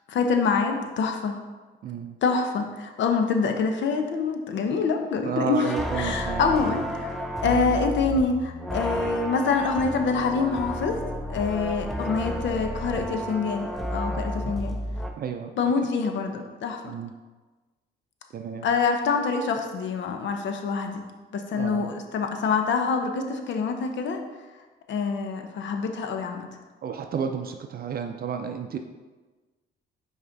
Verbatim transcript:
فات الميعاد تحفة، إمم. تحفة، وأول ما بتبدأ كده فات الميعاد جميلة، جميلة آه، آه. عمومًا آآ إيه تاني؟ آآ مثلًا أغنية عبد الحليم حافظ آآ أغنية قارئة الفنجان، آه قارئة الفنجان، أيوه. باموت فيها برضه، تحفة. إمم. تمام. آآ عرفتها عن طريق شخص دي ما ما عرفتهاش لوحدي، بس آه. إنه استم سمعتها وركزت في كلماتها كده آآ فحبيتها أوي عامةً. وحتى برضه موسيقتها يعني طبعًا أنتِ